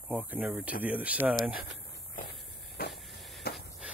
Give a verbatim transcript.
Walking over to the other side.